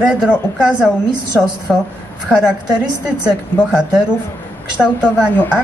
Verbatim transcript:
Redro ukazał mistrzostwo w charakterystyce bohaterów, kształtowaniu